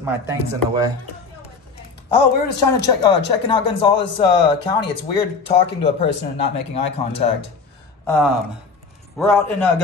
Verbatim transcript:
My thing's in the way. Oh, we were just trying to check, uh, checking out Gonzales uh, County. It's weird talking to a person and not making eye contact. Um, we're out in uh,